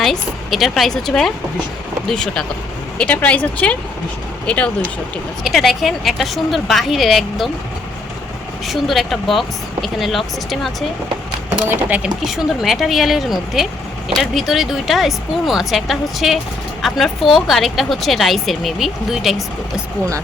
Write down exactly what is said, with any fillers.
Nice. এটার price হচ্ছে ভাইয়া দুইশো টাকা। এটা প্রাইস হচ্ছে এটাও দুইশো। ঠিক আছে, এটা দেখেন একটা সুন্দর বাহিরের একদম সুন্দর একটা বক্স, এখানে লক সিস্টেম আছে এবং এটা দেখেন কি সুন্দর ম্যাটেরিয়ালের মধ্যে। এটার ভিতরে দুইটা স্পুনও আছে, একটা হচ্ছে আপনার ফোক আর একটা হচ্ছে রাইসের, মেবি দুইটা স্পুন আছে।